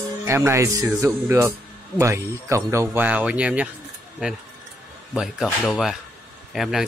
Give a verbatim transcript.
Em này sử dụng được bảy cổng đầu vào anh em nhé. Đây này, bảy cổng đầu vào. Em đang